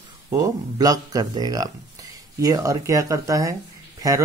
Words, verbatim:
वो ब्लॉक कर देगा ये। और क्या करता है,